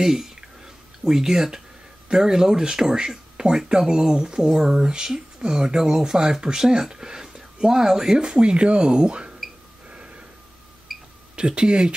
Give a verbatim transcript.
D, we get very low distortion, zero point zero zero four, zero zero five percent. While if we go to T H